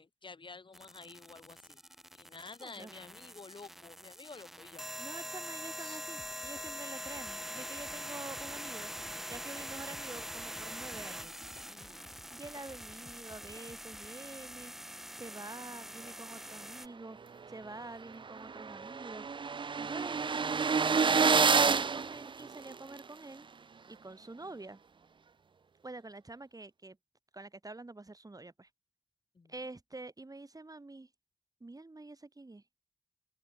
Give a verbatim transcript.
que había algo más ahí o algo así. Y nada, okay. mi amigo loco, mi amigo loco y ya. No, chaval, ellos son así, ellos siempre le creen. Yo que yo tengo un amigo, ya soy mi mejor amigo como por nueve años. Y él ha venido a veces, viene, se va, viene con otro amigo, se va, viene con otros amigos. Y salí a comer con él y con su novia. Bueno, con la chama que, que con la que está hablando para ser su novia, pues. Uh-huh. Este, y me dice, mami, mi alma, ¿y esa quién es?